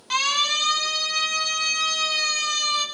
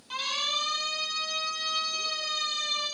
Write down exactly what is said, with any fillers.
(no speech)